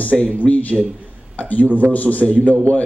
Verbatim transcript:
same region, Universal said, you know what?